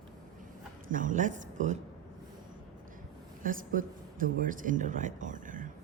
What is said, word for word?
Now let's put let's put the words in the right order.